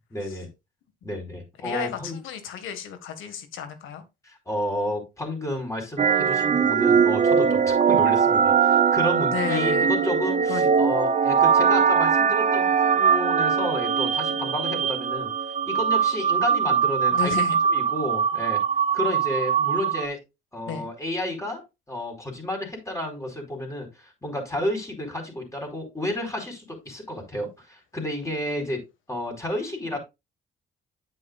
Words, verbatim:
네네. 네네. 어 에이아이가 한 충분히 자기 의식을 가질 수 있지 않을까요? 어 방금 말씀해 주신 부분은 어 저도 좀 잠깐 놀랐습니다. 그런 문 이 네. 이것 조금 그러니까. 어 예 그 제가 아까 말씀드렸던 부분에서 예 또 다시 반박을 해 보자면은 이것 역시 인간이 만들어낸 네. 알고리즘이고 예 그런 이제 물론 이제 네. 어 '에이아이가 어 거짓말을 했다.'라는 것을 보면은 뭔가 '자의식을 가지고 있다.'라고 오해를 하실 수도 있을 것 같아요. 근데 이게 이제 어 자의식이라